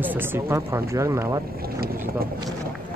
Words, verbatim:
Super پنجاه نود